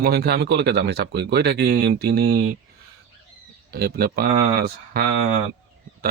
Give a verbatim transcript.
মই সংখ্যা আমি ক'লৈকে যাম হিচাপ কৰি গৈ থাকিম। তিনি এইপিনে পাঁচ সাত